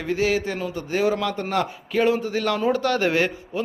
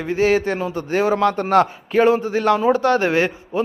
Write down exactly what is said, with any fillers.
ವಿಧೇಯತೆ ಅನ್ನುವಂಥದ್ದು, ದೇವರ ಮಾತನ್ನು ಕೇಳುವಂಥದ್ದು ಇಲ್ಲಿ ನಾವು ನೋಡ್ತಾ ಇದ್ದೇವೆ.